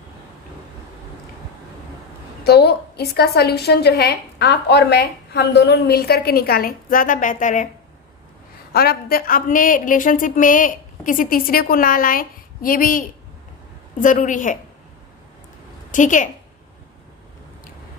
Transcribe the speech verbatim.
तो इसका सॉल्यूशन जो है आप और मैं हम दोनों मिलकर के निकालें, ज्यादा बेहतर है। और अब अपने रिलेशनशिप में किसी तीसरे को ना लाएं, ये भी जरूरी है। ठीक है,